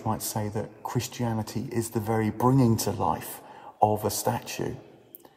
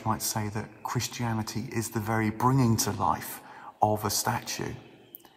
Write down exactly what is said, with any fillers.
You might say that Christianity is the very bringing to life of a statue.